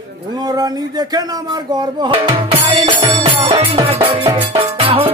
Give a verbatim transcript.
রানী দেখেন আমার গর্ব হলো।